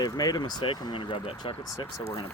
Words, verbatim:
They've made a mistake. I'm going to grab that chuck it stick, so we're going to